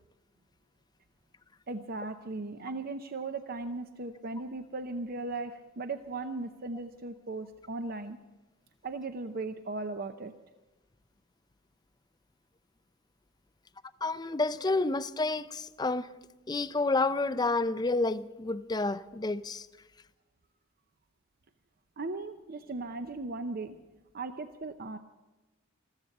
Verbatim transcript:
Exactly. And you can show the kindness to twenty people in real life, but if one misunderstood post online, I think it'll wait all about it. Um, digital mistakes um, echo louder than real life good uh, deeds. I mean, just imagine one day our kids will